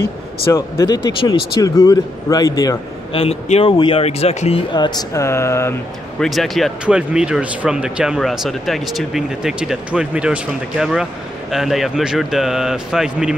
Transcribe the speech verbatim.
So the detection is still good right there. And here we are exactly at um, we're exactly at twelve meters from the camera. So the tag is still being detected at twelve meters from the camera, and I have measured the five millimeter